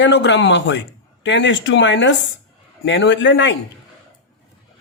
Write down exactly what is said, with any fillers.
નેનોગ્રામમાં હોય ten S two minus nano એટલે nine